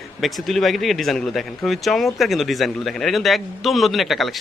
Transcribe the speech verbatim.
ব্যাকসি তুলি পাখিটির ডিজাইনগুলো দেখেন, খুবই চমৎকার কিন্তু ডিজাইনগুলো দেখেন। এটা কিন্তু একদম নতুন একটা কালেকশন।